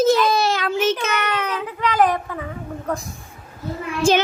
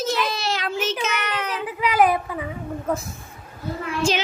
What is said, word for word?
America ఎందుకు రాలే చెప్పనా